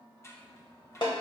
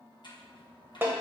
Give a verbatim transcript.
(no speech)